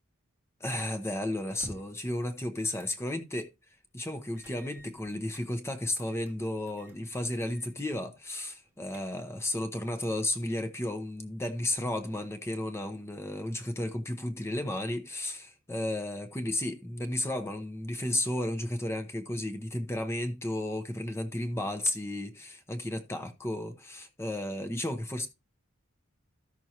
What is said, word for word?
Eh, beh, allora adesso ci devo un attimo pensare. Sicuramente, diciamo che ultimamente con le difficoltà che sto avendo in fase realizzativa, eh, sono tornato ad assomigliare più a un Dennis Rodman che non a un, eh, un giocatore con più punti nelle mani. Eh, quindi sì, Dennis Rodman, un difensore, un giocatore anche così di temperamento, che prende tanti rimbalzi anche in attacco. Eh, diciamo che forse